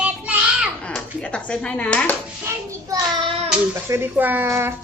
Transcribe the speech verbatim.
เสร็จแล้วอ่ะเดี๋ยวตักเส้นให้นะเส้นดีกว่าอืมตักเส้นดีกว่า